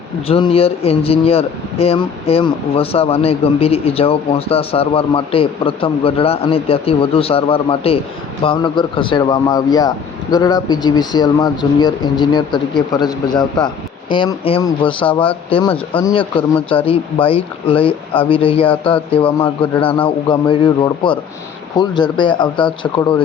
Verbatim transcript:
Junior engineer એમ એમ વસાવાને ગંભીર ઇજાઓ પહોંચતા સારવાર માટે પ્રથમ ગઢડા અને ત્યાંથી વધુ સારવાર માટે ભાવનગર ખસેડવામાં આવ્યા. ગઢડા પીજીવીસીએલમાં જુનિયર એન્જિનિયર તરીકે ફરજ બજાવતા એમ એમ વસાવા તેમજ અન્ય કર્મચારી બાઇક લઈ આવી રહ્યા હતા. તેવામાં ગઢડાના ઉગામેડી રોડ પર ફૂલ ઝડપે આવતા છકડો